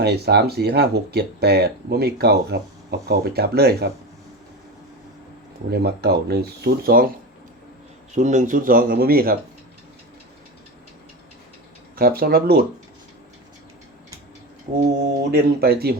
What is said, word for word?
ให้สามสี่ห้าหกเจ็ดแปดบ่มีเก่าครับเอาเก่าไปจับเลยครับผมเลยมาเก่าหนึ่งศูนย์สองศูนย์หนึ่งศูนย์สองกับบ่มีครับครับสำหรับรูดกูเด่นไปที่